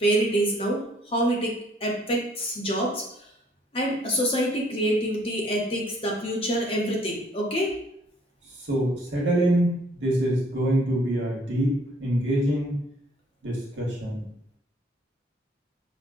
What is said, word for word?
where it is now, how it affects jobs and society, creativity, ethics, the future, everything. Okay. So settle in. This is going to be a deep, engaging discussion.